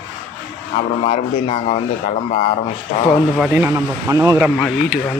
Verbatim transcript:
அப்புறம் மறுபடியும் நாங்கள் வந்து கிளம்ப ஆரம்பிச்சிட்டோம். இப்போ வந்து பார்த்திங்கன்னா நம்ம மனோகரம்மா வீட்டுக்கு வந்து